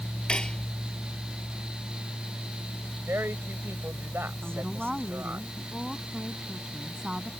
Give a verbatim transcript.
Very few people do that. A little while later, the old gray pigeon saw the